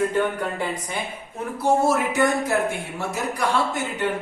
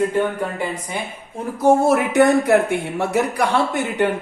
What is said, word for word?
return contents हैं उनको वो रिटर्न करते हैं, मगर कहां पे रिटर्न